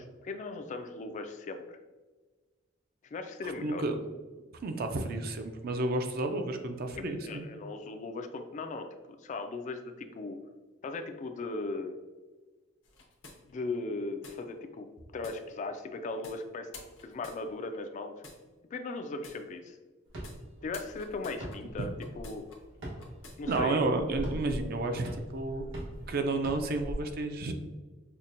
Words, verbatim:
Porquê nós usamos luvas sempre? Porque acho que seria melhor. Porque não está frio sempre, mas eu gosto de usar luvas quando está frio. Eu, eu não uso luvas quando... Não, não, tipo, sei lá, luvas de tipo... Estás é tipo de... De, de fazer tipo trabalhos pesados, tipo aquelas luvas que parecem que tens uma armadura nas mãos. Porquê nós não usamos sempre isso? Eu acho que seria tão mais pinta, tipo... Não, não eu, eu imagino, eu acho que tipo... Querendo ou não, sem luvas tens...